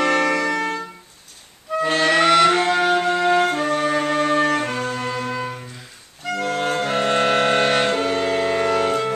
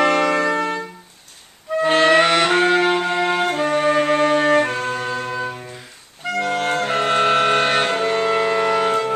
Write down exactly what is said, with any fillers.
(no speech)